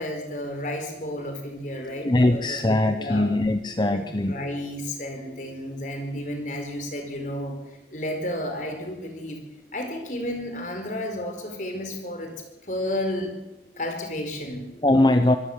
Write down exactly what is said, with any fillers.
as the rice bowl of India, right? Because of that uh, Exactly, exactly. rice and things, and even as you said, you know, leather. I do believe. I think even Andhra is also famous for its pearl cultivation. Oh my God.